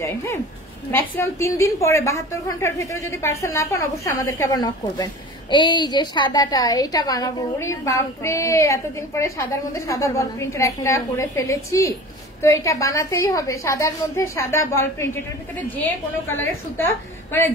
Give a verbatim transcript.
হ্যাঁ ম্যাক্সিমাম তিন দিন পরে বাহাত্তর ঘন্টার ভেতরে যদি পার্সেল না পান অবশ্যই আমাদেরকে আবার নক করবেন। এই যে সাদাটা এইটা বানাবো, ওরে বাপরে এতদিন পরে সাদার মধ্যে সাদা বল প্রিন্টের একটা করে ফেলেছি, তো এটা বানাতেই হবে। সাদার মধ্যে সাদা বল প্রিন্ট, এটার ভিতরে যে কোনো কালারের সুতা মানে